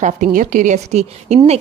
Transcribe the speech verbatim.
Grafting your curiosity. இன்னைக்கு